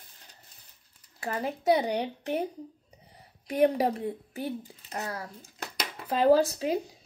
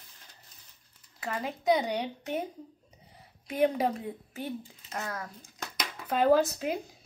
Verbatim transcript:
connect the red pin P M W pin um, five volts pin